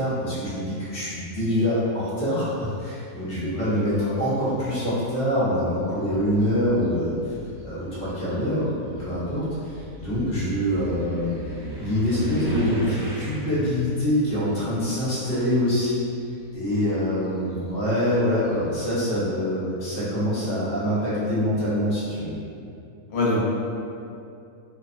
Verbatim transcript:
Parce que je me dis que je suis déjà en retard, donc je ne vais pas me mettre encore plus en retard en allant courir une heure ou, euh, ou trois quarts d'heure, peu importe. Donc je, euh, il y a une espèce de culpabilité qui est en train de s'installer aussi. Et euh, ouais, voilà, quoi. Ça, ça, me- ça commence à, à m'impacter mentalement, si tu veux. Ouais, donc